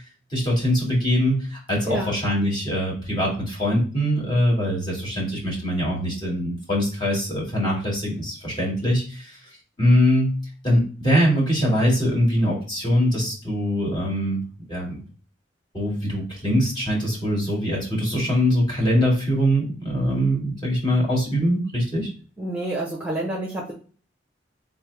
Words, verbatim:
dich dorthin zu begeben, als auch Ja. wahrscheinlich, äh, privat mit Freunden, äh, weil selbstverständlich möchte man ja auch nicht den Freundeskreis, äh, vernachlässigen, ist verständlich. Hm, dann wäre ja möglicherweise irgendwie 'ne Option, dass du, ähm, ja so wie du klingst, scheint es wohl so, wie als würdest du schon so Kalenderführung, ähm, sage ich mal, ausüben, richtig? Ne, also Kalender nicht, habe